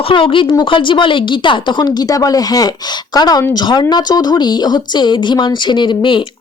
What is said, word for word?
তখন অগ্রিত মুখার্জি বলে গীতা, তখন গীতা বলে হ্যাঁ, কারণ ঝর্ণা চৌধুরী হচ্ছে ধীমান সেনের মেয়ে।